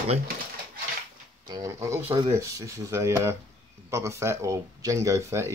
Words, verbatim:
definitely. Um, also this, this is a uh, Boba Fett or Jango Fett.